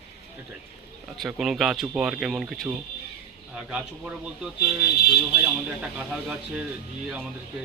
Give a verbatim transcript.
এটাই। আচ্ছা, কোনো গাছ উপহার কেমন কিছু? গাছ উপহার বলতে হচ্ছে জয় ভাই আমাদের একটা কাঁঠাল গাছের দিয়ে আমাদেরকে